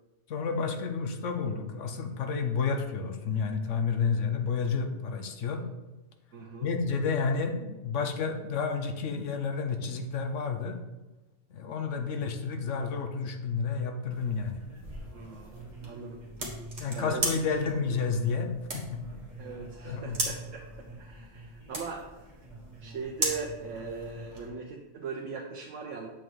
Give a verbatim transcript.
Sonra başka bir usta bulduk. Asıl parayı boya tutuyor dostum. Yani tamirden ziyade boyacı para istiyor. Hı hı. Neticede yani başka daha önceki yerlerden de çizikler vardı. E, Onu da birleştirdik. Zar zor otuz üç bin liraya yaptırdım yani. Hmm, anladım. Yani Yani kaskoyu deldirmeyeceğiz diye. evet. Ama şeyde eee memlekette böyle bir yaklaşım var ya